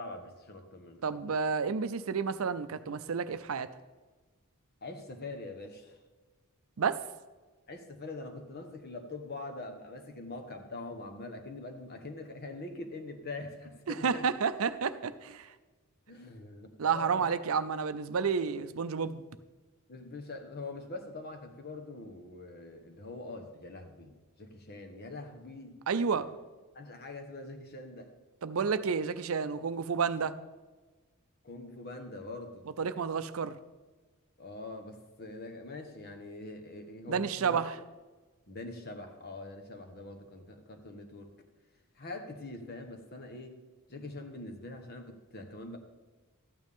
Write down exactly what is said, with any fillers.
اه بس شو اكتر منه. طب ام بي سي ثلاثة مثلا كانت تمثل لك ايه في حياتك؟ عيش سفاري يا باشا. بس عيش سفاري ده، انا كنت بمسك اللابتوب واقعد ابقى ماسك الموقع بتاعهم وعمال اكني بقدم، اكن كان لينكد ان بتاعي. لا حرام عليك يا عم، انا بالنسبه لي سبونج بوب. مش مش هو مش بس طبعا، كان في برضه اللي هو اه يا لهوي جاكي شان، يا لهوي. ايوه عشان حاجه اسمها جاكي شان ده. طب بقول لك ايه، جاكي شان وكونج فو باندا. كونج فو باندا برضه. وطريق مدغشقر. اه بس ده ماشي يعني. داني الشبح. داني الشبح اه داني الشبح ده برضه كان كارتون نتورك. حاجات كتير فاهم، بس انا ايه، جاكي شان بالنسبه لي عشان انا كنت كمان بقى